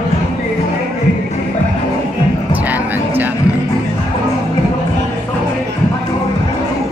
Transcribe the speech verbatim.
Jangan, jangan.